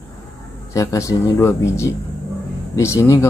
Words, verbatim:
Saya kasihnya dua biji. Di sini